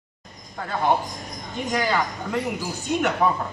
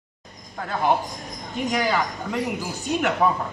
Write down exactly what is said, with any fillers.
大家好，今天呀，咱们用一种新的方法